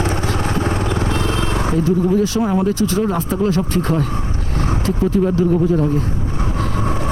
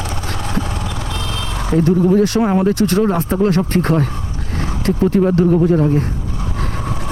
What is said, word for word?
এই দুর্গাপুজোর সময় আমাদের চুঁচুড়োর রাস্তাগুলো সব ঠিক হয়, ঠিক প্রতিবার দুর্গাপুজোর আগে।